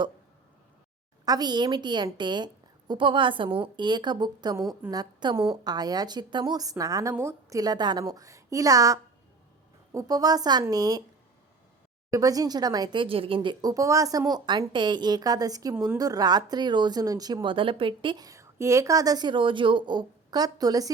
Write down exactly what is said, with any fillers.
అవి ఏమిటి అంటే ఉపవాసము, ఏకభుక్తము, నక్తము, ఆయాచిత్తము, స్నానము, తిలదానము. ఇలా ఉపవాసాన్ని విభజించడం అయితే జరిగింది. ఉపవాసము అంటే ఏకాదశికి ముందు రాత్రి రోజు నుంచి మొదలుపెట్టి ఏకాదశి రోజు ఒక్క తులసి